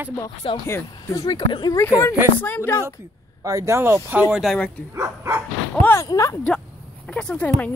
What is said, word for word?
basketball. So here, just record, record here, here. Slam dunk. All right, download Power Director. Well, not. I got something in my.